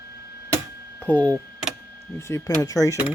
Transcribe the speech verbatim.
pull. You see penetration.